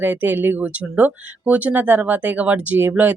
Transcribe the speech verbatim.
అయితే వెళ్ళి కూర్చుండు. కూర్చున్న తర్వాత ఇక వాడు జేబులో